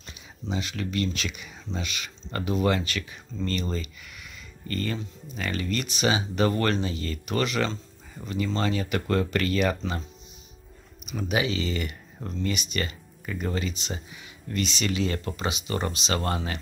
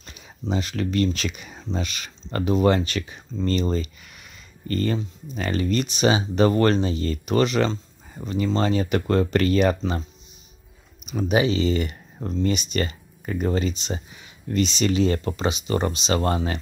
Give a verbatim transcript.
наш любимчик, наш одуванчик милый. И львица довольна, ей тоже внимание такое приятно. Да, и вместе, как говорится, веселее по просторам саванны.